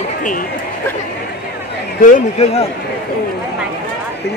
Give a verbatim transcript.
thị. Cơm thì cơm không? Ừ.